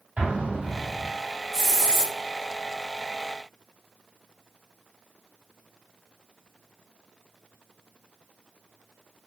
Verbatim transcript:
(no speech)